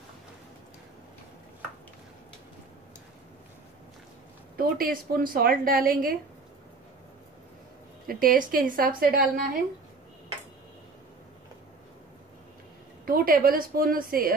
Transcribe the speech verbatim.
Two teaspoon salt डालेंगे, test के हिसाब से डालना है। To table spoon